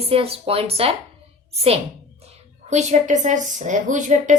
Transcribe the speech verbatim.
initial points are same. Which vectors are which vectors